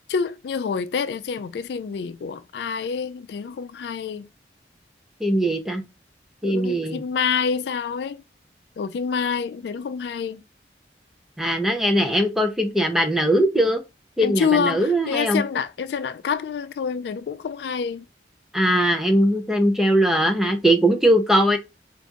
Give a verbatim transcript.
Chứ như hồi Tết em xem một cái phim gì của ai ấy, em thấy nó không hay. Phim gì ta? Phim Ừ, gì? phim Mai hay sao ấy. Rồi phim Mai em thấy nó không hay. À, nói nghe nè, em coi phim Nhà Bà Nữ chưa? Phim Em Nhà Bà chưa, Nữ á, nhưng hay em không? xem đoạn em xem đoạn cắt thôi, em thấy nó cũng không hay. À, em xem trailer hả? Chị cũng chưa coi.